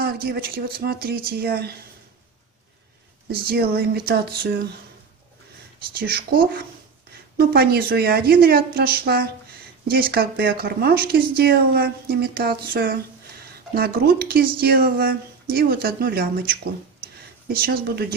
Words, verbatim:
Так, девочки, вот смотрите, я сделала имитацию стежков. Ну, по низу я один ряд прошла. Здесь как бы я кармашки сделала, имитацию. На грудки сделала. И вот одну лямочку. И сейчас буду делать.